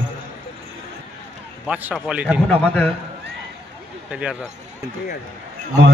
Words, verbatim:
বাদশা polythene এখন আমাদের প্লেয়াররা কিন্তু